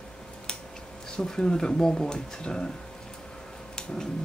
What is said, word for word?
Still feeling a bit wobbly today. Um,